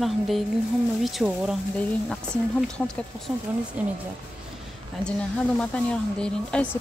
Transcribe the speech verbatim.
راهم دايرين لهم ويتو وراهم دايرين ناقصين لهم ثلاثين وأربعة بالمئة د ريميز ايميديات. عندنا هادو ما ثاني راهم دايرين اي